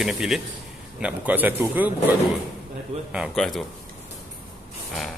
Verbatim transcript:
Kena pilih nak buka satu ke buka dua. Ha, buka satu. Ha.